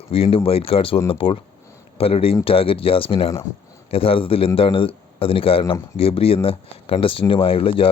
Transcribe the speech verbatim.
വീണ്ടും white cards വന്നപ്പോൾ പലരുടെയും ടാർഗറ്റ് ജാസ്മിനാണ്. യഥാർത്ഥത്തിൽ എന്താണ് അതിന് കാരണം? ഗബ്രി എന്ന കണ്ടസ്റ്റൻറ്റുമായുള്ള